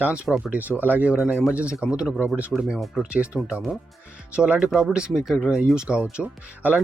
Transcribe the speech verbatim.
టాన్స్ properties, అలాగే ఎవరైనా ఎమర్జెన్సీకి అమ్ముతున్న ప్రాపర్టీస్ కూడా మేము అప్లోడ్ చేస్తుంటాము. సో అలాంటి ప్రాపర్టీస్ మీకు యూస్ కావచ్చు. అలాంటి